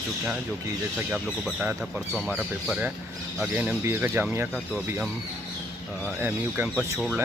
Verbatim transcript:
चुके हैं, जो कि जैसा कि आप लोगों को बताया था परसों हमारा पेपर है अगेन एमबीए का जामिया का। तो अभी हम एमयू कैंपस छोड़ रहे हैं।